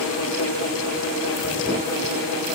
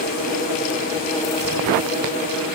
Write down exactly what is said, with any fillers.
(no speech)